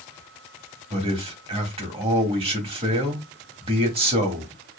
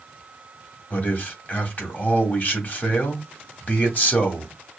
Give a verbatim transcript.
But if, after all, we should fail, be it so.